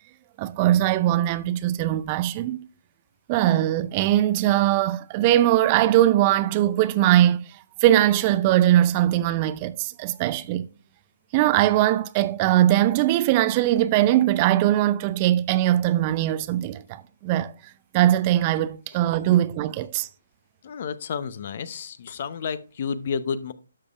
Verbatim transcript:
Of course, I want them to choose their own passion. Well, and uh, way more, I don't want to put my financial burden or something on my kids, especially. You know, I want it, uh, them to be financially independent, but I don't want to take any of their money or something like that. Well, that's the thing I would uh, do with my kids. Oh, that sounds nice. You sound like you would be a good mom.